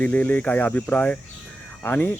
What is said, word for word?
दिलेले काही अभिप्राय आणि